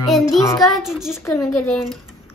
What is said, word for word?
And these guys are just gonna get in.